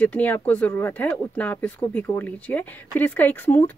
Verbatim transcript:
जितनी आपको ज़रूरत है उतना आप इसको भिगो लीजिए। फिर इसका एक स्मूथ